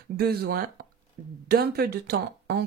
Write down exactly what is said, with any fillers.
besoin d'un peu de temps en